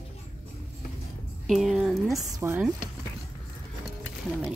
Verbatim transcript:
And this one, kind of an